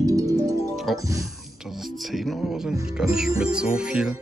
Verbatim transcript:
Oh, dass es zehn Euro sind, gar nicht mit so viel.